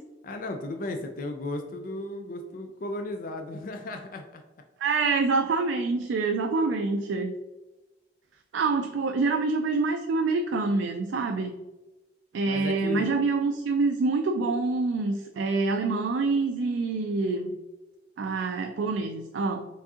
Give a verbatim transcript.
Ah, não, tudo bem, você tem o gosto do gosto colonizado. É, exatamente, exatamente. Não, tipo, geralmente eu vejo mais filme americano mesmo, sabe? Mas é É, mas já vi que. alguns filmes muito bons, é, alemães e ah, poloneses. Ah.